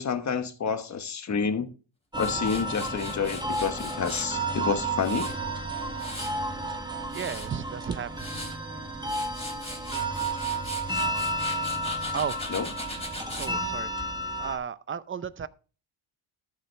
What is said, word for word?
sometimes pause a screen or scene just to enjoy it because it has it was funny? Yes, that happens. Oh, No. oh, sorry. Uh, all all the time.